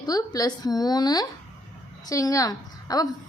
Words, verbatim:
Plus மூணு சரிங்களா. அப்போ